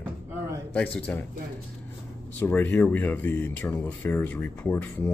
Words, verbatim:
All right. Thanks, Lieutenant. Thanks. So right here we have the Internal Affairs report form.